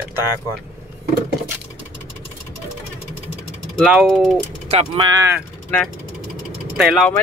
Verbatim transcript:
ตาก่อนเรากลับมานะแต่เราไม่